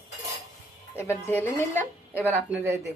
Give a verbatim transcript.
এবার ঢেলে নিলাম। এবার আপনারা দেখুন।